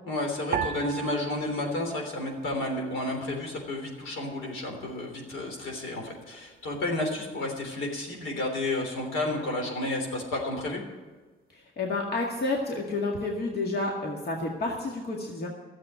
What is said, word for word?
Ouais, c'est vrai qu'organiser ma journée le matin, c'est vrai que ça m'aide pas mal, mais bon, un imprévu, ça peut vite tout chambouler. Je suis un peu vite euh, stressé en fait. T'aurais pas une astuce pour rester flexible et garder euh, son calme quand la journée elle se passe pas comme prévu? Eh ben, accepte que l'imprévu, déjà, euh, ça fait partie du quotidien.